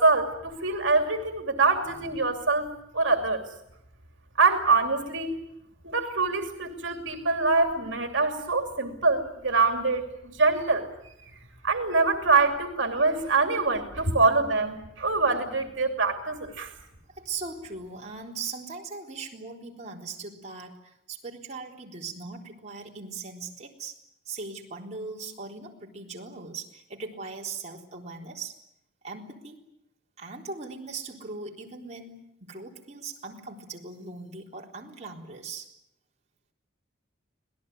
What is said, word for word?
self to feel everything without judging yourself or others. And honestly, the truly spiritual people I've met are so simple, grounded, gentle, and never try to convince anyone to follow them or validate their practices. It's so true, and sometimes I wish more people understood that spirituality does not require incense sticks, sage bundles, or you know, pretty journals. It requires self awareness, empathy, and the willingness to grow even when growth feels uncomfortable, lonely, or unglamorous.